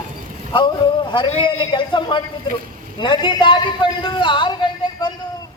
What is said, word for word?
ಅವರು ಹರವಿಯಲ್ಲಿ ಕೆಲಸ ಮಾಡ್ತಿದ್ರು. ನದಿ ದಾಟಿಕೊಂಡು ಆರು ಗಂಟೆಗೆ ಬಂದು